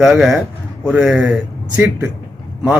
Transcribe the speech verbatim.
ஒரு சீட்டு மா